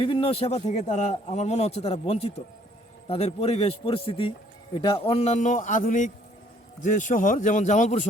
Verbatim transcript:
বিভিন্ন সেবা থেকে তারা আমার মনে হচ্ছে তারা বঞ্চিত। তাদের পরিবেশ পরিস্থিতি এটা অন্যান্য আধুনিক যে শহর যেমন জামালপুর